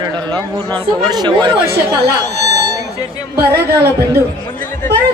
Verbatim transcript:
ಮೂರು ನಾಲ್ಕು ವರ್ಷ ಬರಗಾಲ ಬಂದು